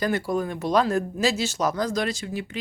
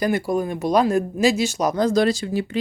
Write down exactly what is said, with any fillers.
Я ніколи не була, не, не дійшла. В нас, до речі, в Дніпрі